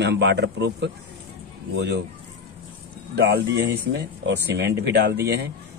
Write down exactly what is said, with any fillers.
हम water proof वो जो डाल दिए हैं इसमें और सीमेंट भी डाल दिए हैं।